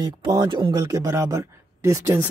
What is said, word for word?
एक पाँच उंगल के बराबर डिस्टेंस